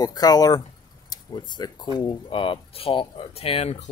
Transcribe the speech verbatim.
color with the cool uh, tan